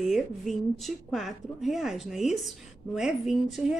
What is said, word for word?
vinte e quatro reais, não é isso? Não é vinte reais.